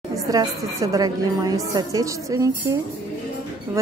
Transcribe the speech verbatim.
Здравствуйте, дорогие мои соотечественники!